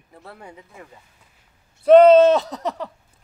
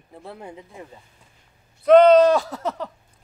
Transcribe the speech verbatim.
Nabah man, dadriw ka. So